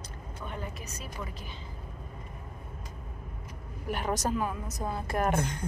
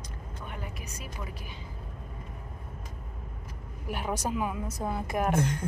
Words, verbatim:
Ojalá que sí, porque las rosas no, no se van a quedar